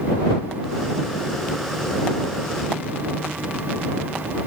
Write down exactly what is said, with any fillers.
(no speech)